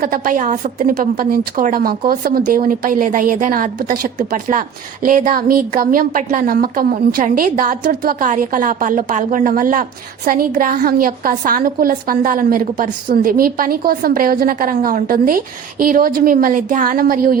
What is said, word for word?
కథపై ఆసక్తిని పెంపొందించుకోవడం కోసము దేవునిపై లేదా ఏదైనా అద్భుత శక్తి పట్ల లేదా మీ గమ్యం పట్ల నమ్మకం ఉంచండి. దాతృత్వ కార్యకలాపాల్లో పాల్గొనడం వల్ల శని గ్రహం యొక్క సానుకూల స్పందాలను మెరుగుపరుస్తుంది. మీ పని కోసం ప్రయోజనకరంగా ఉంటుంది. ఈ రోజు మిమ్మల్ని ధ్యానం మరియు